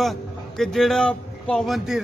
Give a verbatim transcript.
कि जेड़ा पाबंदी